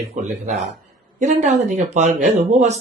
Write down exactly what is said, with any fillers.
மேற்கொள்ளுகிறார். இரண்டாவது நீங்க பாருங்க, இந்த உபவாச